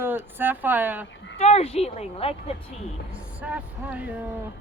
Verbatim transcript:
Sapphire. Darjeeling, like the tea. Sapphire.